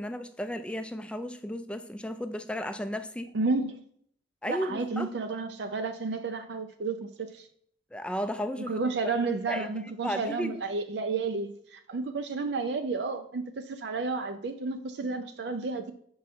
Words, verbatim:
إن أنا باشتغل إيه عشان أحوّش فلوس بس، مش أنا المفروض باشتغل عشان نَفْسي؟ ممكن. لأ أيوه عادي بالضبط. ممكن أكون أنا شغّالة عشان كده أحوّش فلوس ما أصرفش. أقعد أحوّش ممكن أكون الفلوس شايلاهم للزمن، ممكن أكون شايلاهم بعدين لعي لعيالي، ممكن أكون شايلاهم لعيالي آه، أنت تصرف عليّا وعلى البيت وأنا الفلوس اللي أنا باشتغل بيها دي